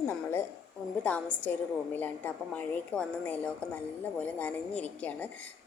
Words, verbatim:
നമ്മൾ മുൻപ് താമസിച്ച ഒരു റൂമിലാണ് കേട്ടോ. അപ്പോൾ മഴയൊക്കെ വന്ന് നിലമൊക്കെ നല്ലപോലെ നനഞ്ഞിരിക്കുകയാണ്.